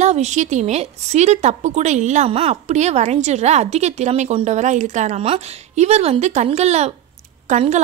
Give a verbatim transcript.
எல்லா விஷயத்தையுமே சிறு தப்பு கூட இல்லாமல் அப்படியே வரைஞ்சிடுற அதிக திறமை கொண்டவராக இருக்காராமா. இவர் வந்து கண்களில் கண்கள்